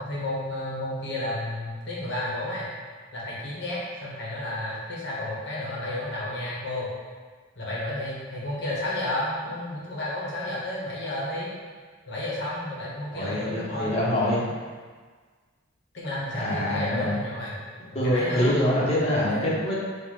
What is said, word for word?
thi môn ờ, môn kia là tiếng người ta đổ ấy, là thầy chỉ ghét, xong thầy nói là tiết sau còn một cái nữa bảy giờ bắt đầu nha cô, là bảy giờ thi, thì môn kia là sáu giờ, cô ba có sáu giờ tới bảy giờ thi, bảy giờ xong rồi lại môn kia thì em nói tiếng mười lăm sao thì cái nhỏ à tôi thấy nó là tiết là kết